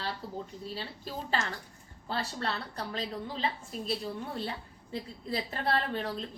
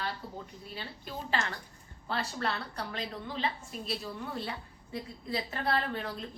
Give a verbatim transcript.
Dark ബോട്ടിൽ ഗ്രീനാണ്, ക്യൂട്ടാണ്, washable ആണ്, complaint ഒന്നുമില്ല, സിങ്കേജ് ഒന്നുമില്ല. നിങ്ങൾക്ക് ഇത് എത്ര കാലം വേണമെങ്കിലും